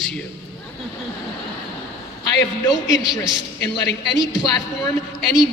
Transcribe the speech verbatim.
you. I have no interest in letting any platform, any